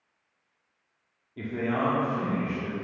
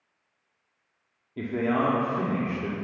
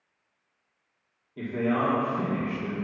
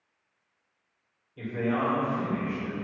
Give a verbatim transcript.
If they aren't finished